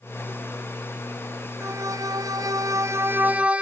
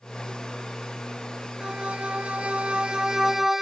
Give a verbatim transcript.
(no speech)